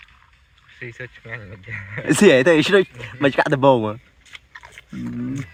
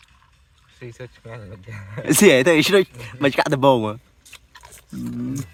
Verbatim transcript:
Xì xôi ngăn mình. Xì ấy thì xôi mày cắt tờ bông à.